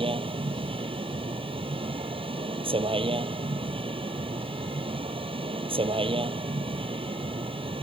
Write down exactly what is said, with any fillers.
Semaya Semaya